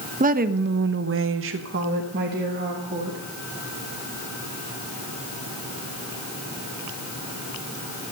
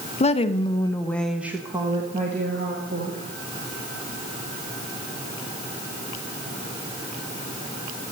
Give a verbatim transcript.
letting the moon away, as you call it, my dear Alford.